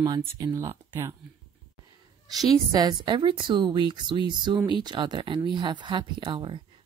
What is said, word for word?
months in lockdown. She says every two weeks we Zoom each other and we have happy hour.